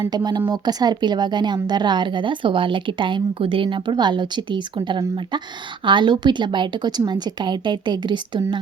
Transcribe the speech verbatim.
అంటే మనం ఒక్కసారి పిలవగానే అందరు రారు కదా, సో వాళ్ళకి టైం కుదిరినప్పుడు వాళ్ళు వచ్చి తీసుకుంటారనమాట. ఆ లోపు ఇట్లా బయటకు వచ్చి మంచి కైట్ అయితే ఎగిరిస్తున్నా